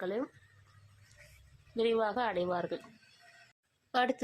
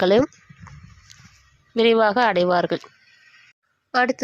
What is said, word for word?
நாட்களும் விரைவாக அடைவார்கள். அடுத்து